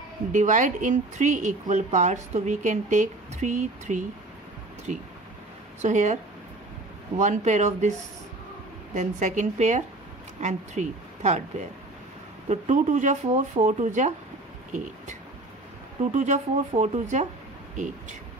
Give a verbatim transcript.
divide in three equal parts, so we can take three, three, three. So here one pair of this, then second pair, and three, third pair. So two two ja four, four two ja eight. two two ja four, four two ja eight.